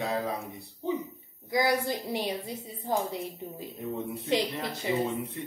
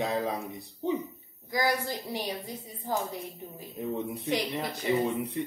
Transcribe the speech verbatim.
Long this. Girls with nails, this is how they do it. It wouldn't fit. Take pictures. It wouldn't fit.